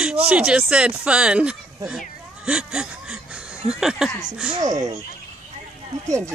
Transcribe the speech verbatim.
She just said fun. She said, no, you can't just